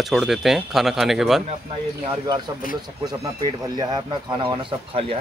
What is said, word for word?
छोड़ देते हैं खाना खाने के बाद। अपना ये निहार विहार सब मतलब सब कुछ अपना पेट भर लिया है, अपना खाना वाना सब खा लिया है।